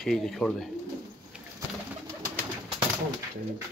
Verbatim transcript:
ठीक है, छोड़ दे।